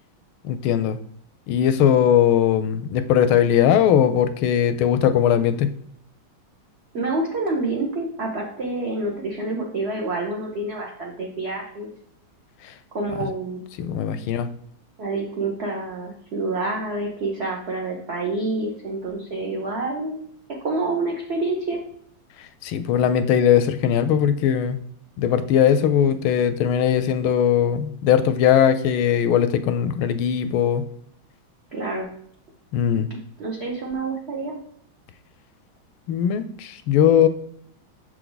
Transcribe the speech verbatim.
Entiendo. ¿Y eso es por estabilidad o porque te gusta como el ambiente? Me gusta el ambiente, aparte en nutrición deportiva igual uno tiene bastantes viajes, Ah, como sí, pues me imagino. a distintas ciudades, quizás fuera del país, entonces igual es como una experiencia. Sí, pues el ambiente ahí debe ser genial, pues porque de partida de eso, pues te termináis haciendo de hartos viajes, igual estáis con, con el equipo. Claro, Mm. no sé, eso me gustaría. Mech, Yo